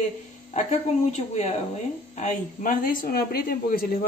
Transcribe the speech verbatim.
Acá con mucho cuidado, ¿eh? Ahí, más de eso no aprieten porque se les va